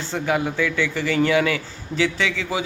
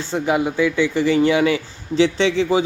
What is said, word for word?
ਇਸ ਗੱਲ ਤੇ ਟਿਕ ਗਈਆਂ ਨੇ, ਜਿੱਥੇ ਕਿ ਕੁਝ